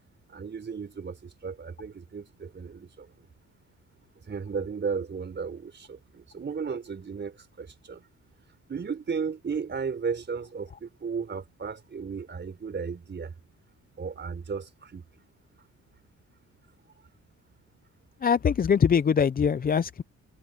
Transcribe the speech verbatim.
and using YouTube as a striper, I think it's going to definitely shock me. And I think that's one that will shock me. So moving on to the next question. Do you think A I versions of people who have passed away are a good idea or are just creepy? I think it's going to be a good idea if you ask me.